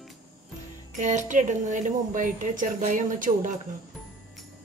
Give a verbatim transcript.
Carrot ഇടുന്നതിന് മുമ്പായിട്ട് ചെറുതായി ഒന്ന് ചൂടാക്കണം.